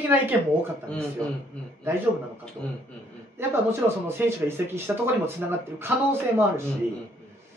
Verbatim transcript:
的な意見も多かったんですよ。大丈夫なのかと。やっぱもちろんその選手が移籍したところにもつながってる可能性もあるし、